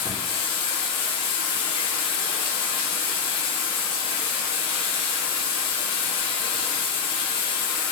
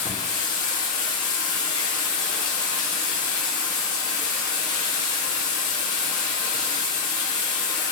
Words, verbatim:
(no speech)